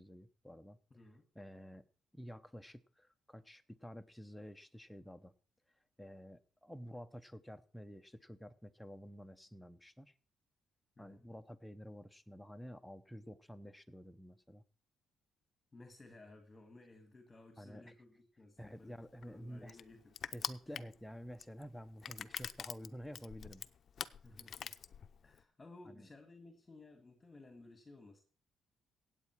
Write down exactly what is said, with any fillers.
pizzayı bu arada. Ee, yaklaşık kaç bir tane pizzaya işte şeydi adı. Ee, burrata çökertme diye işte çökertme kebabından esinlenmişler. Hani burrata peyniri var üstünde de hani altı yüz doksan beş lira ödedim mesela. Mesela abi onu evde daha ucuza hani, yapabilirsin. Evet yani mes- kesinlikle evet yani mesela ben bunu çok daha uyguna yapabilirim. Ama o hani, dışarıda yemek için ya muhtemelen böyle şey olmasın.